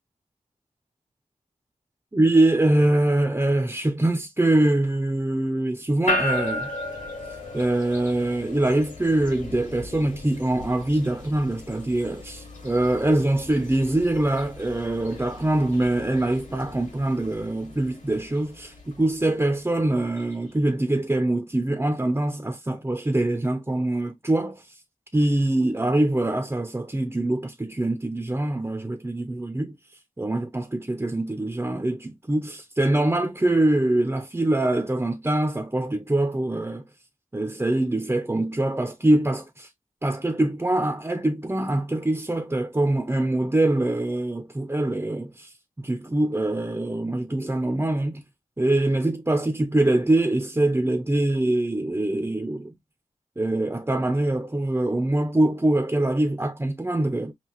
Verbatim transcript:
Oui, euh, euh, je pense que euh, souvent, euh, euh, il arrive que des personnes qui ont envie d'apprendre, c'est-à-dire euh, elles ont ce désir-là euh, d'apprendre, mais elles n'arrivent pas à comprendre euh, plus vite des choses. Du coup, ces personnes euh, que je dirais très motivées ont tendance à s'approcher des gens comme euh, toi qui arrivent à s'en sortir du lot parce que tu es intelligent. Bah, je vais te le dire aujourd'hui. Euh, moi, je pense que tu es très intelligent et du coup, c'est normal que la fille, là, de temps en temps, s'approche de toi pour euh, essayer de faire comme toi parce que, parce, parce qu'elle te prend, elle te prend en quelque sorte comme un modèle euh, pour elle. euh. Du coup, euh, moi, je trouve ça normal, hein. Et n'hésite pas, si tu peux l'aider, essaie de l'aider euh, à ta manière pour euh, au moins pour, pour qu'elle arrive à comprendre.